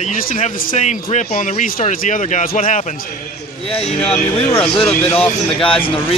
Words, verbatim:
You just didn't have the same grip on the restart as the other guys. What happened? Yeah, you know, I mean, we were a little bit off from the guys in the restart.